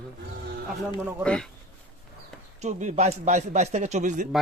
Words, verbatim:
আপনার মনে করেন চব্বিশ বাইশ বাইশ বাইশ থেকে চব্বিশ দিন